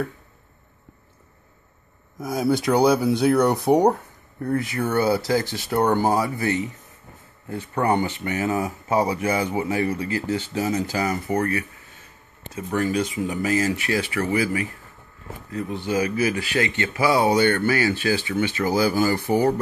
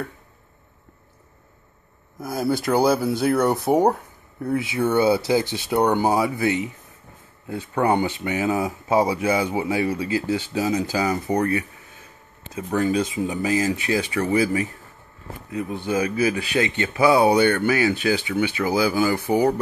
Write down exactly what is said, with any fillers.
Hi, Mister eleven oh four. Here's your uh, Texas Star Mod V. As promised, man, I apologize wasn't able to get this done in time for you to bring this from the Manchester with me. It was uh, good to shake your paw there at Manchester, Mister eleven oh four.